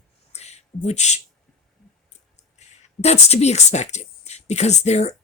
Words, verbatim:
which that's to be expected because they're